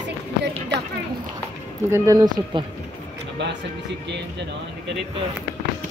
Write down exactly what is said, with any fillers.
Ang ganda ng sopa. Nabasag ni si Jen dyan, oh. Hindi ka rito.